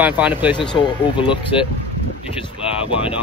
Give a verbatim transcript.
Try and find a place that sort of overlooks it, because uh, why not?